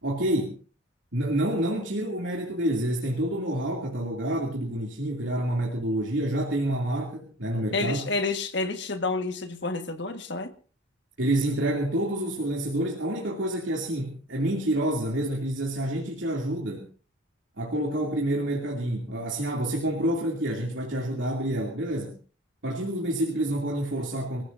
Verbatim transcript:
Ok, n- não, não tiro o mérito deles, eles têm todo o know-how catalogado, tudo bonitinho, criaram uma metodologia, já tem uma marca, né, no Eles, mercado. eles, eles te dão lista de fornecedores também? Eles entregam todos os fornecedores. A única coisa que, assim, é mentirosa mesmo é que eles dizem assim, a gente te ajuda a colocar o primeiro mercadinho. Assim, ah, você comprou a franquia, a gente vai te ajudar a abrir ela. Beleza. Partindo do princípio que eles não podem forçar